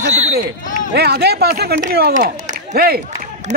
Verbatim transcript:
ஏய் அதே pass continue ஆகும். ஏய்